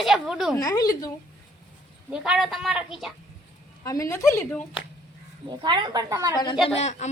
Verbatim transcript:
છે ફૂડું નહીં લીધું દેખાડો તમારા ખીચા અમે નથી લીધું દેખાડો પણ તમારા ખીચા